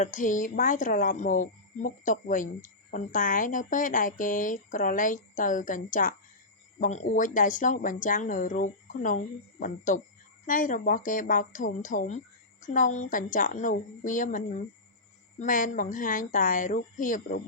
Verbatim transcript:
ធីបាយត្រឡប់មកមុខតុវិញប៉ុន្តែនៅពេលដែលគេក្រឡេកទៅកញ្ចក់បង្អួចដែលឆ្លុះបញ្ចាំងនៅរូបក្នុងបន្ទប់ភ្នែករបស់គេបោកធំធំក្នុងកញ្ចក់នោះវាមិនមែនបង្ហាញតែរូបភាព